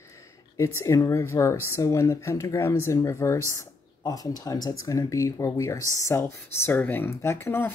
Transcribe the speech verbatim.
it's in reverse. So when the pentagram is in reverse, oftentimes that's going to be where we are self-serving. That can often